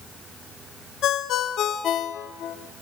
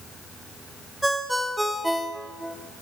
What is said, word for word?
(no speech)